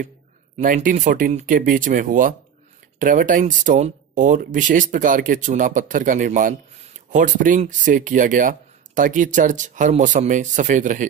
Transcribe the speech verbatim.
Nineteen fourteen के बीच में हुआ। ट्रेवर्टाइन स्टोन और विशेष प्रकार के चूना पत्थर का निर्माण हॉट स्प्रिंग से किया गया ताकि चर्च हर मौसम में सफेद रहे।